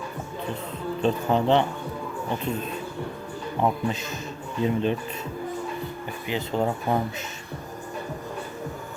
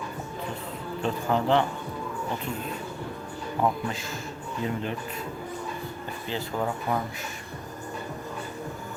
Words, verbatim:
dört K'da otuz, altmış, yirmi dört F P S olarak varmış.